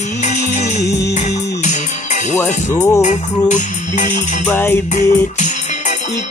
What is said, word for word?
was so fruit big by bit. It